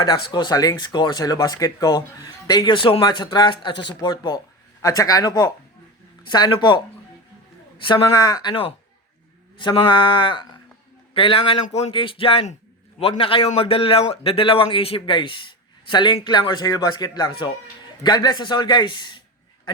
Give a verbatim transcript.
products ko, sa links ko, sa Hello Basket ko. Thank you so much sa trust at sa support po. At saka ano po, sa ano po, sa mga ano, sa mga kailangan ng phone case dyan, wag na kayong magdadalawang isip guys. Sa link lang or sa Hello Basket lang. So, God bless us all guys.